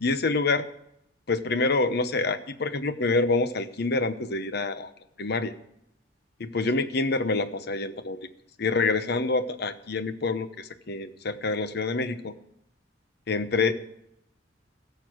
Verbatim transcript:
Y ese lugar, pues primero, no sé, aquí por ejemplo, primero vamos al kinder antes de ir a la primaria. Y pues yo mi kinder me la pasé allá en Tamaulipas. Y regresando a Ta- aquí a mi pueblo, que es aquí cerca de la Ciudad de México, entré